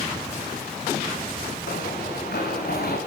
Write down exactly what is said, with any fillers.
(no speech)